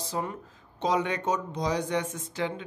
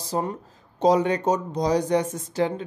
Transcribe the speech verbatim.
call record, voice assistant,